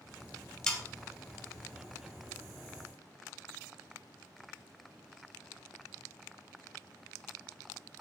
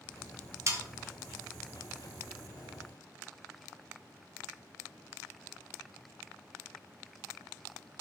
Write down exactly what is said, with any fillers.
(no speech)